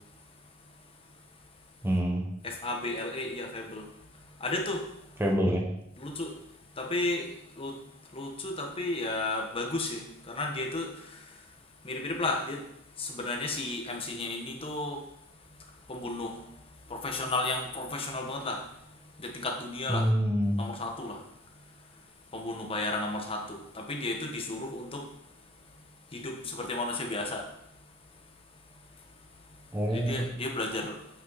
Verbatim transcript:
Hmm. F A B L E ya Fable. Ada tuh. Fable ya. Lucu, tapi lucu tapi ya bagus sih, karena dia itu mirip-mirip lah. Dia sebenarnya si M C-nya ini tuh pembunuh profesional yang profesional banget lah, di tingkat dunia lah, hmm. nomor satu lah, pembunuh bayaran nomor satu. Tapi dia itu disuruh untuk hidup seperti manusia biasa. Oh. Jadi dia dia belajar